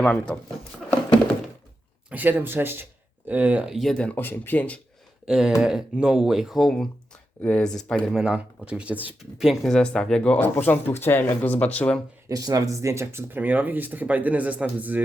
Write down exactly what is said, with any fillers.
Mamy to siedem sześć jeden osiem pięć No Way Home ze Spidermana. Oczywiście coś, piękny zestaw. Ja go od początku chciałem, jak go zobaczyłem, jeszcze nawet w zdjęciach przedpremierowych. Jest to chyba jedyny zestaw z